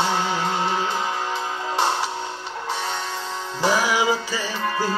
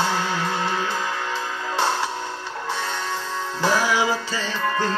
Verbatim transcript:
Never take me